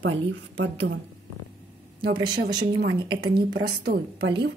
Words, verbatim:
полив в поддон. Но обращаю ваше внимание, это не простой полив,